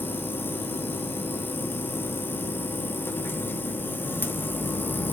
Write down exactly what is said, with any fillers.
(no speech)